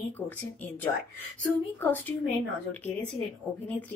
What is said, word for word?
করছেন enjoy. Swimming কস্টিউমে নজর কেড়েছিলেন অভিনেত্রী